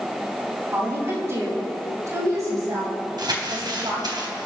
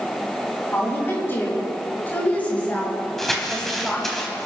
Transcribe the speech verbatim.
How you can tell? Tell me, Sister. Let's start.